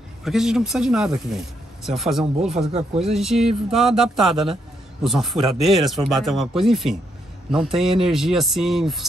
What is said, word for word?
Porque a gente não precisa de nada aqui dentro. Se eu fazer um bolo, fazer qualquer coisa, a gente dá uma adaptada, né? Usa uma furadeira, se for bater alguma coisa, enfim. Não tem energia assim